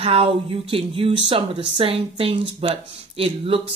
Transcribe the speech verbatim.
how you can use some of the same things, but it looks